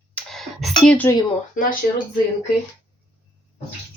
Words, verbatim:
Стіджуємо наші родзинки.